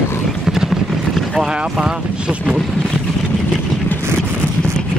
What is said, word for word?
Og her er bare så smukt.